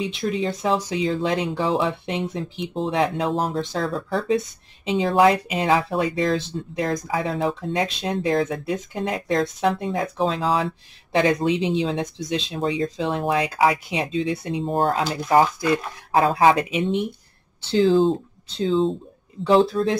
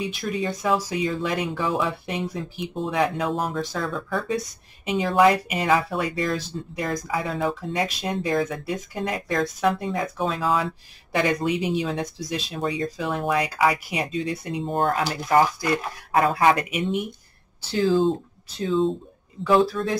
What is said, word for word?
Be true to yourself, so you're letting go of things and people that no longer serve a purpose in your life. And I feel like there's there's I don't know connection, there's a disconnect, there's something that's going on that is leaving you in this position where you're feeling like, I can't do this anymore, I'm exhausted, I don't have it in me to to go through this